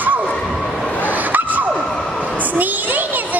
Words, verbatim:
Sneezing is